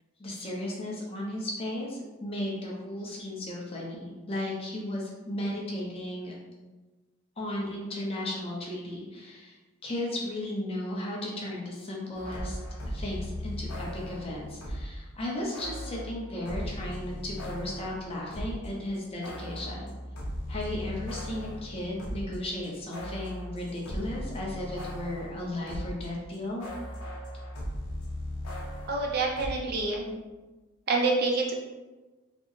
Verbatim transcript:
The seriousness on his face made the rule seem so funny, like he was meditating on international treaty. Kids really know how to turn the simplest things into epic events. I was just sitting there trying not to burst out laughing at his dedication. Have you ever seen a kid negotiate something ridiculous as if it were a life or death deal? Oh, definitely. And they take it